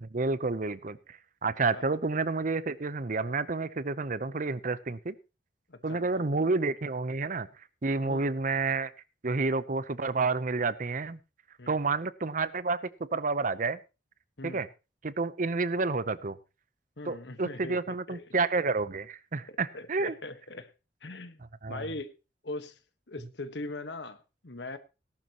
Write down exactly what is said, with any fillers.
बिल्कुल बिल्कुल। अच्छा चलो, तुमने तो मुझे ये सिचुएशन दिया, मैं तुम्हें एक सिचुएशन देता हूँ थोड़ी इंटरेस्टिंग सी। अच्छा। तुमने कई बार मूवी देखी होंगी है ना, कि हम्म। मूवीज में जो हीरो को सुपर पावर्स मिल जाती हैं। तो हम्म। मान लो तुम्हारे पास एक सुपर पावर आ जाए, ठीक है, हम्म। कि तुम इनविजिबल हो सको। तो उस सिचुएशन में तुम हम्म। क्या क्या करोगे? भाई, हाँ। उस स्थिति में ना, मैं